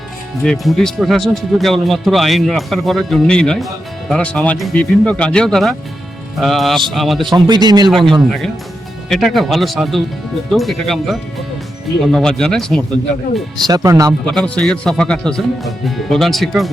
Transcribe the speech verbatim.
যে পুলিশ প্রশাসন শুধু কেবলমাত্র আইন রক্ষা করার জন্যই নয়, তারা সামাজিক বিভিন্ন কাজেও তারা আমাদের সম্প্রীতির মেলবন্ধন থাকে। এটা একটা ভালো সাধু উদ্যোগ, এটাকে আমরা ধন্যবাদ জানাই, সমর্থন জানাই। স্যার আপনার নাম? সৈয়দ সাফাকাত হোসেন, প্রধান শিক্ষক।